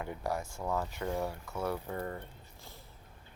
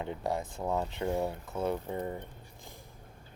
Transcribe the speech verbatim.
By cilantro and clover,